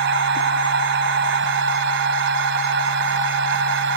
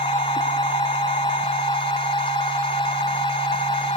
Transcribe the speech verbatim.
(no speech)